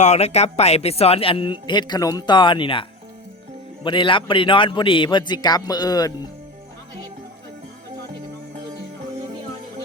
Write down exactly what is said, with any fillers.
บอกนะครับไปไปซ้อนอันเฮ็ดขนมตอนนี่นะบ่ได้รับบ่ได้นอนพอดีเพิ่นสิกลับมื้ออื่น